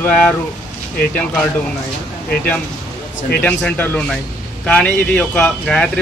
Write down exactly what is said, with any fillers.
ఇరవై ఆరు ATM card ఉన్నాయి, ఏటీఎం ఏటీఎం సెంటర్లు ఉన్నాయి. కానీ ఇది ఒక గాయత్రి